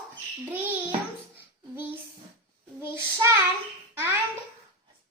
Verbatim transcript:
dreams, vision and